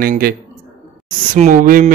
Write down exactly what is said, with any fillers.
इस मूवी में